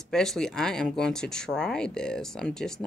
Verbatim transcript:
Especially, I am going to try this. I'm just not